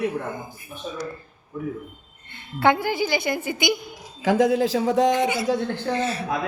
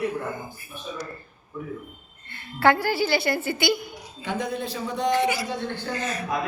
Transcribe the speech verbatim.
Congratulations, Siti. Congratulations, Badar. Congratulations.